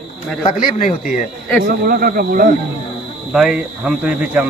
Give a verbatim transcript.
तकलीफ नहीं होती है। बोला बोला काका बोला भाई, हम तो ये भी